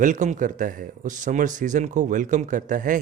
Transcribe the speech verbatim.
Welcome करता है, उस समर सीजन को वेलकम करता है।